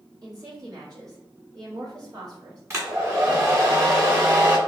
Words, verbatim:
In safety matches, the amorphous phosphorus